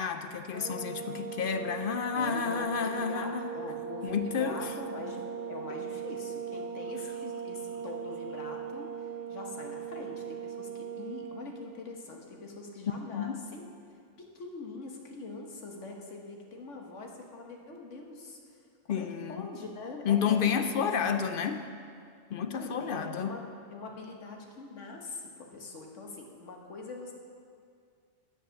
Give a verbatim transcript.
que é aquele sonzinho tipo que quebra. Ah, muito. É o mais difícil. Quem tem esse, esse tom do vibrato já sai na frente. Tem pessoas que. E olha que interessante, tem pessoas que já nascem pequenininhas, crianças, né? Você vê que tem uma voz, você fala, meu Deus, como é que pode, né? Um dom bem aflorado, né? Muito aflorado. É uma, é uma habilidade que nasce com a pessoa. Então, assim, uma coisa é você